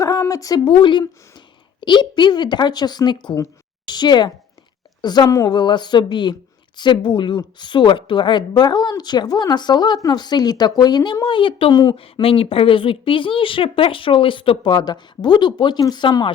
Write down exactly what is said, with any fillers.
грами цибулі і пів відра часнику. Ще замовила собі цибулю сорту Red Baron, червона, салатна, в селі такої немає, тому мені привезуть пізніше, першого листопада. Буду потім сама